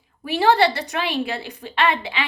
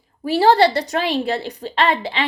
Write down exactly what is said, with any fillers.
We know that the triangle, if we add the